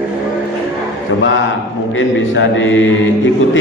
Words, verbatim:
Coba mungkin bisa diikuti